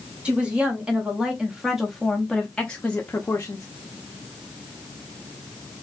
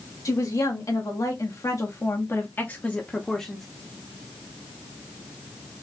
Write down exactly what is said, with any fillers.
She was young and of a light and fragile form, but of exquisite proportions.